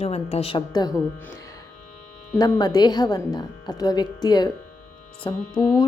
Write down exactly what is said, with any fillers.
ಅನ್ನುವಂಥ ಶಬ್ದವು ನಮ್ಮ ದೇಹವನ್ನು ಅಥವಾ ವ್ಯಕ್ತಿಯ ಸಂಪೂರ್ಣ